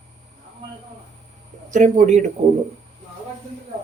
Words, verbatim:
ഇത്രയും പൊടി എടുക്കുള്ളൂ.